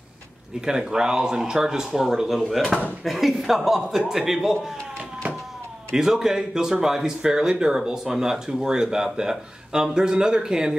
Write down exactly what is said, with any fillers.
He kind of growls and charges forward a little bit. He fell off the table. He's okay. He'll survive. He's fairly durable, so I'm not too worried about that. Um, there's another can here.